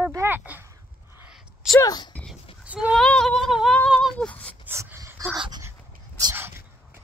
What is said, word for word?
Our pet.